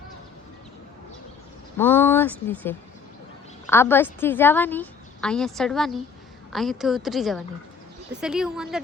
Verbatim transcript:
મસ્તની છે. આ બસથી જવાની, અહીંયા ચડવાની, અહીંયાથી ઉતરી જવાની. તો ચલીએ હું અંદર